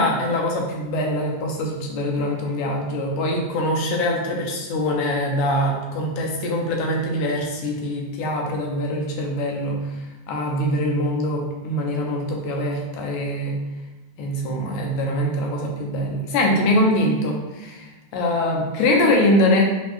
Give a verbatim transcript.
Ah, è la cosa più bella che possa succedere durante un viaggio. Poi conoscere altre persone da contesti completamente diversi ti, ti apre davvero il cervello a vivere il mondo in maniera molto più aperta e, e insomma è veramente la cosa più bella. Senti, mi hai convinto. Eh, credo che l'Indonesia